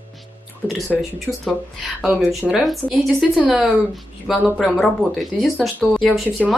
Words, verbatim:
Потрясающее чувство, оно мне очень нравится. И действительно, оно прям работает. Единственное, что я вообще всем